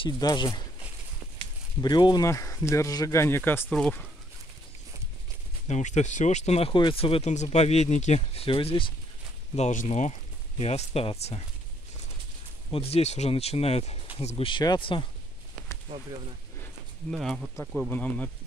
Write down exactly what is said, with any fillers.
даже бревна для разжигания костров. Потому что все, что находится в этом заповеднике, все здесь должно и остаться. Вот здесь уже начинает сгущаться. Вот бревна. Да, вот такой бы нам